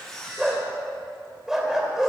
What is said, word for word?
(no speech)